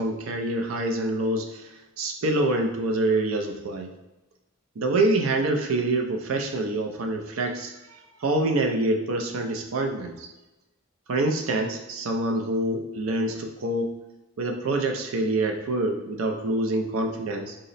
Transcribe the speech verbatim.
from career highs and lows spill over into other areas of life. The way we handle failure professionally often reflects how we navigate personal disappointments. For instance, someone who learns to cope with a project's failure at work without losing confidence